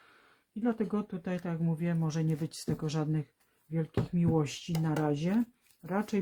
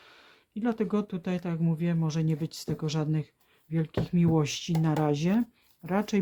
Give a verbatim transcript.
I dlatego tutaj, tak jak mówię, może nie być z tego żadnych wielkich miłości na razie. Raczej